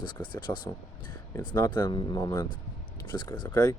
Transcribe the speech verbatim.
To jest kwestia czasu, więc na ten moment wszystko jest ok.